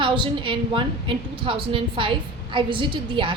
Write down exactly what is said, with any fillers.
two thousand one and two thousand five, I visited the ashram.